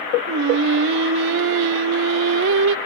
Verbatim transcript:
(no speech)